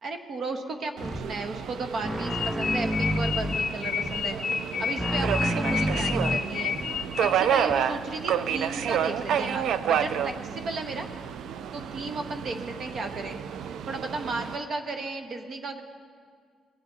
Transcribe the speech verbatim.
अरे पूरा उसको क्या पूछना है, उसको तो बारबीज पसंद है, पिंक और पर्पल कलर पसंद है। अब इस पे अपन को Próxima पूरी प्लानिंग estación, करनी है। सबसे पहले मैं Tobalaba, सोच रही थी थीम का combinación देख लेते हैं यार, Alinea बजट cuatro. फ्लेक्सिबल है मेरा, तो थीम अपन देख लेते हैं क्या करें। थोड़ा बता, मार्वल का करें, डिज्नी का